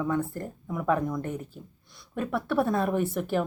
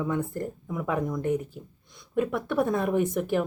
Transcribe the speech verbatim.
മനസ്സിൽ നമ്മൾ പറഞ്ഞുകൊണ്ടേയിരിക്കും. ഒരു പത്ത് പതിനാറ് വയസ്സൊക്കെ